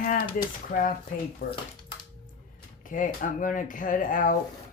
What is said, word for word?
I have this craft paper. Okay, I'm going to cut out